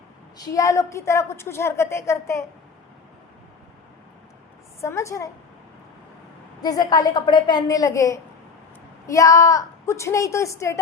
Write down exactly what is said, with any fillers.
शिया लोग की तरह कुछ कुछ हरकतें करते हैं, समझ रहे? जैसे काले कपड़े पहनने लगे या कुछ नहीं तो स्टेटस